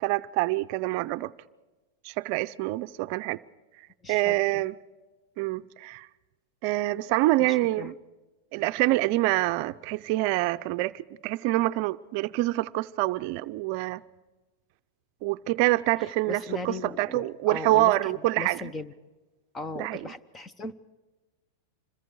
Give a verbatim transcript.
اتفرجت عليه كذا مرة برضو، مش فاكرة اسمه بس هو كان حلو. مش فاكرة. آه... مم. آه... بس عموما مش يعني فاكرة. الأفلام القديمة تحسيها كانوا بيرك... بتحسي إن هما كانوا بيركزوا في القصة وال... و... والكتابة بتاعت الفيلم نفسه والقصة والسيناريو بتاعته اه والله والحوار كانت وكل ناس حاجة. الجابة. ده اه كنت حقيقي. بح- تحسهم